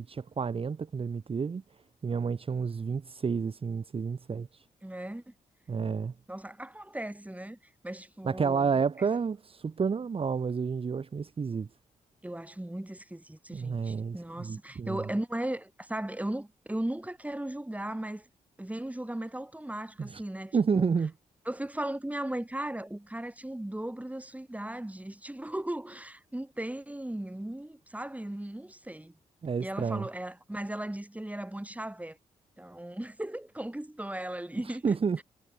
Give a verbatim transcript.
tinha quarenta quando ele me teve, e minha mãe tinha uns vinte e seis, assim, vinte e seis, vinte e sete. Né? É. Nossa, acontece, né? Mas, Naquela tipo, época, essa- super normal, mas hoje em dia eu acho meio esquisito. eu acho muito esquisito, gente. É, Nossa, esquisito eu, eu demais. não é, sabe, eu, não, eu nunca quero julgar, mas vem um julgamento automático, assim, né? Tipo, eu fico falando com minha mãe, cara, o cara tinha o dobro da sua idade. Tipo, não tem, não- sabe? Não sei. É E ela falou, estranho. é, mas ela disse que ele era bom de chaveco. Então, conquistou ela ali.